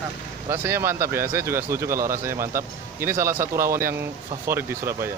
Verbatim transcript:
Rasanya mantap ya, saya juga setuju kalau rasanya mantap. Ini salah satu rawon yang favorit di Surabaya.